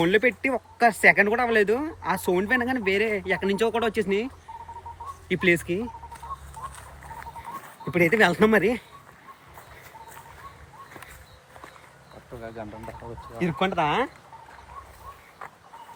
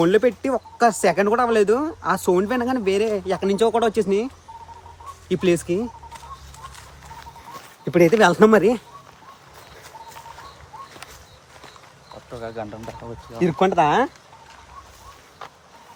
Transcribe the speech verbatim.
ఫోన్లో పెట్టి ఒక్క సెకండ్ కూడా అవ్వలేదు, ఆ సౌండ్ పైన కానీ వేరే ఎక్కడి నుంచో కూడా వచ్చేసినాయి ఈ ప్లేస్కి. ఇప్పుడైతే వెళ్తున్నాం, మరి ఇరుక్కుంటుందా?